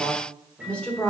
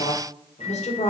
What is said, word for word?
Mister Brown